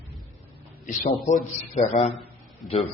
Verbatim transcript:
ils ne sont pas différents de vous.